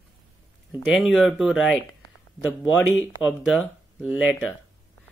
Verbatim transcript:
Then you have to write the body of the letter.